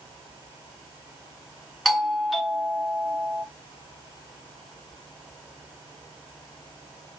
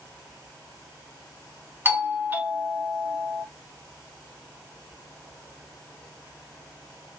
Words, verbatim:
(no speech)